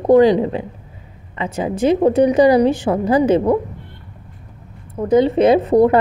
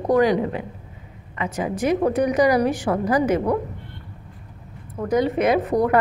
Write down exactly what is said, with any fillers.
করে নেবেন। আচ্ছা, যে হোটেলটার আমি সন্ধান দেব হোটেল ফেয়ার ফোর